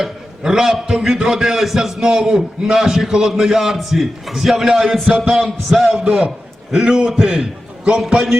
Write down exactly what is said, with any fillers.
Раптом відродилися знову наші холодноярці. З'являються там псевдо, лютий, компанії.